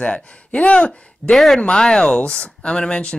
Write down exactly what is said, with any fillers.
that. You know, Darren Miles, I'm going to mention